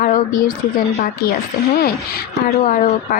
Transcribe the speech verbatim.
আরও বিয়ের সিজন বাকি আছে, হ্যাঁ, আরও আরও